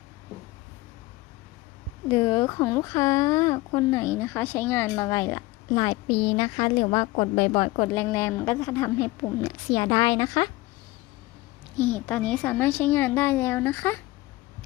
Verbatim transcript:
หรือของลูกค้าคนไหนนะคะใช้งานมาหลายหลายปีนะคะหรือว่ากดบ่อยๆกดแรงๆมันก็จะทำให้ปุ่มเนี่ยเสียได้นะคะนี่ตอนนี้สามารถใช้งานได้แล้วนะคะ